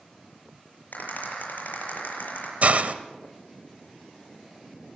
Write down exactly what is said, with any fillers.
(no speech)